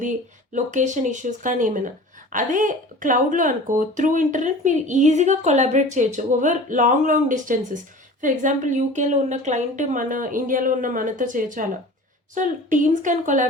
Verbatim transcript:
Location issues కానీ ఏమైనా. అదే క్లౌడ్లో అనుకో త్రూ ఇంటర్నెట్ మీరు ఈజీగా కొలాబరేట్ చేయొచ్చు over long long distances. For example యూకేలో ఉన్న క్లయింట్ మన ఇండియాలో ఉన్న మనతో చేయొచ్చు అలా. So teams can collaborate